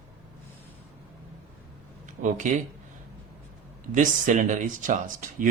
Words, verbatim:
Okay, this cylinder is charged. You